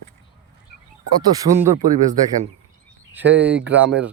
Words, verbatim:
কত সুন্দর পরিবেশ দেখেন, সেই গ্রামের